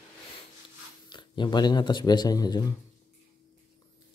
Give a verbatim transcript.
Yang paling atas biasanya, Jung.